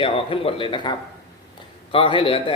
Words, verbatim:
ออกให้หมดเลยนะครับก็ให้เหลือแต่